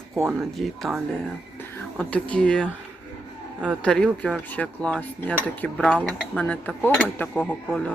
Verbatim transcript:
Конаді, Італія. От такі тарілки взагалі класні. Я такі брала. У мене такого і такого кольору.